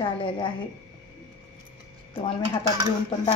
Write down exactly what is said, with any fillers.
आलेले आहेत. तुम्हाला मी हातात घेऊन पण